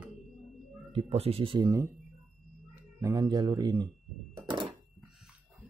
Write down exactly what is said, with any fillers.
di posisi sini dengan jalur ini.